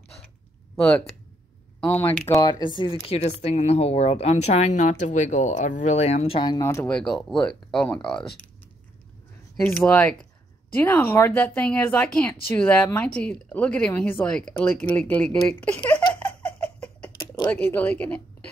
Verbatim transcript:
Look. Oh my god, is he the cutest thing in the whole world? I'm trying not to wiggle. I really am trying not to wiggle. Look. Oh my gosh. He's like, do you know how hard that thing is? I can't chew that. My teeth. Look at him. He's like, lick, lick, lick, lick. Look, he's licking it.